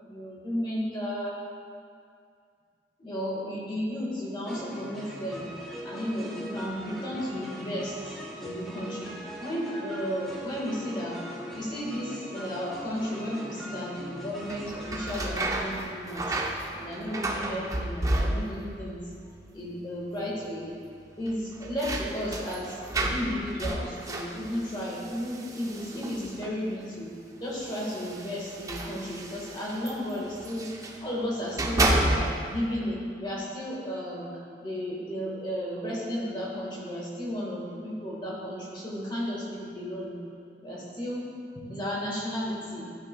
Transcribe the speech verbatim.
you do mental your the youth you can also protect them, and you know you can return to invest in the country. When uh, when we see that we see this uh, our country, when we see that the government officials are not doing too much and they're not really helping us, they're not doing things in the right way, is left to us as individuals to even try, even if it is, if it is very little, just try to invest in the country, because at the long run, it's still all of us are still living in, we are still um the the uh, resident of that country, we are still one of the people of that country, so we can't just leave it alone. We are still, it's our nationality.